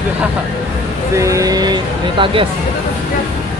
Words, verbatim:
Si Nita Guest.